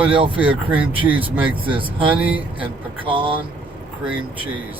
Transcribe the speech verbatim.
Philadelphia cream cheese makes this honey and pecan cream cheese.